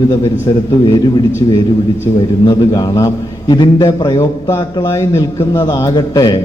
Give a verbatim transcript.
ജീവിത പരിസരത്ത് വേരുപിടിച്ച് വേരുപിടിച്ച് വരുന്നത് കാണാം. ഇതിന്റെ പ്രയോക്താക്കളായി നിൽക്കുന്നതാകട്ടെ